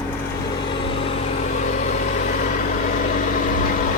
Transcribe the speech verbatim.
(no speech)